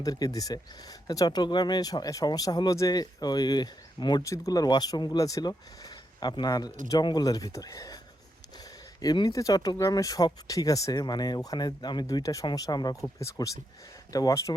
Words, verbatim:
আমাদেরকে দিছে। চট্টগ্রামে সমস্যা হলো যে ওই মসজিদগুলোর ওয়াশরুমগুলো ছিল আপনার জঙ্গলের ভিতরে। এমনিতে চট্টগ্রামে সব ঠিক আছে, মানে ওখানে আমি দুইটা সমস্যা আমরা খুব ফেস করছি। এটা ওয়াশরুম